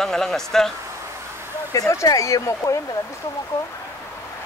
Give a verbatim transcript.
Ngalanga sta. Qu'est-ce que tu as eu moko yembela biso moko?